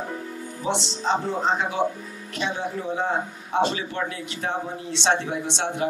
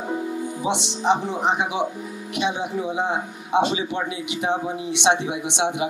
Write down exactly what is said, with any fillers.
बस आफ्नो आँखाको ख्याल राख्नु होला, आफूले पढ्ने किताब अनि साथीभाइको साथ